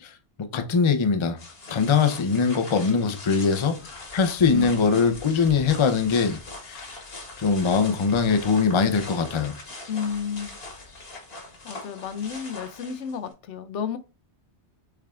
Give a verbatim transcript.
뭐 같은 얘기입니다. 감당할 수 있는 것과 없는 것을 분리해서 할 수 있는 거를 꾸준히 해 가는 게 좀 마음 건강에 도움이 많이 될 것 같아요. 음. 맞아요. 맞는 말씀이신 것 같아요. 너무